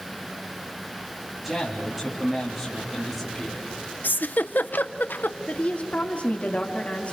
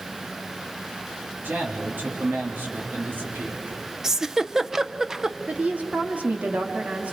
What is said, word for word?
Janitor took the manuscript and disappeared. But he has promised me the Doctor Nan's